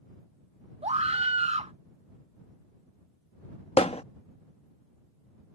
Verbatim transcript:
(no speech)